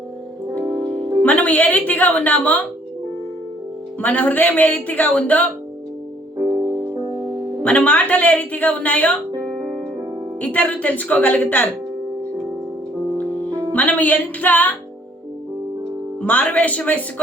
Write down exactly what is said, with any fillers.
మనం ఏ రీతిగా ఉన్నామో, మన హృదయం ఏ రీతిగా ఉందో, మన మాటలు ఏ రీతిగా ఉన్నాయో ఇతరులు తెలుసుకోగలుగుతారు. మనం ఎంత మారువేషం వేసుకొని